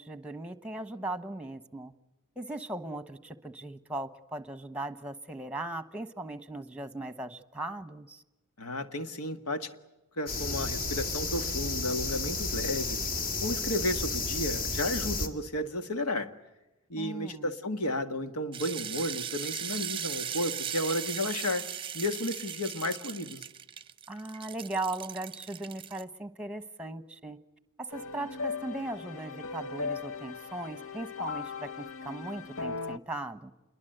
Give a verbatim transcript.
de dormir tem ajudado mesmo. Existe algum outro tipo de ritual que pode ajudar a desacelerar, principalmente nos dias mais agitados? Ah, tem sim, práticas como a respiração profunda, alongamentos leves ou escrever sobre o dia já ajudam você a desacelerar. E Hum, meditação guiada ou então banho morno também sinalizam ao corpo que é hora de relaxar, mesmo nesses dias mais corridos. ah, legal, alongar antes de dormir parece interessante. Essas práticas também ajudam a evitar dores ou tensões, principalmente para quem fica muito tempo sentado?